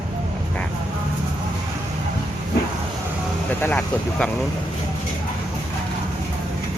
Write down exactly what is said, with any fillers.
ต่างๆแต่ตลาดสดอยู่ฝั่งนู้น